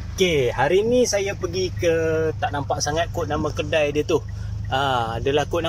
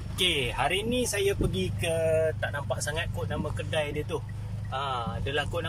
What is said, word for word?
Okay, hari ni saya pergi ke, tak nampak sangat kod nama kedai dia tu. Ah, adalah kod nama